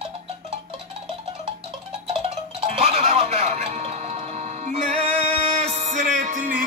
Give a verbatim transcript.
خودت هم نرمه.